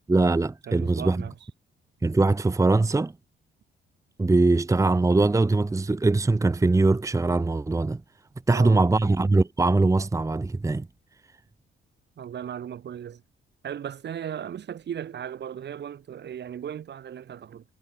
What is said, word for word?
لا لا، المصباح المصباح نفسه. كان في واحد في فرنسا بيشتغل على الموضوع ده، وتوماس اديسون كان في نيويورك شغال على الموضوع ده. اتحدوا مع بعض اوكي. وعملوا وعملوا مصنع بعد كده يعني. والله معلومة كويسة. حلو، بس هي مش هتفيدك في حاجة برضه، هي بوينت يعني، بوينت واحدة اللي انت هتاخدها.